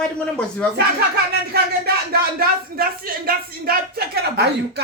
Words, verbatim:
ari munomboziva kuti saka kana ndikanga nda nda nda nda nda nda tekera